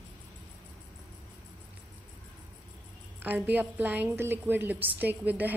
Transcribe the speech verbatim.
I'll be applying the liquid lipstick with the